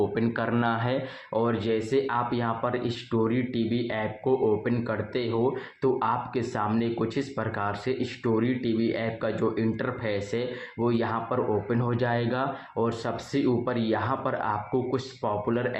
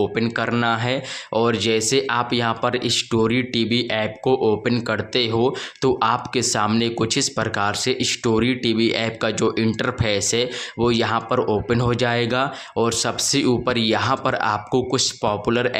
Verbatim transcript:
Open करना है। और जैसे आप यहाँ पर स्टोरी टीवी ऐप को ओपन करते हो तो आपके सामने कुछ इस प्रकार से स्टोरी टीवी ऐप का जो इंटरफेस है वो यहाँ पर ओपन हो जाएगा। और सबसे ऊपर यहाँ पर आपको कुछ पॉपुलर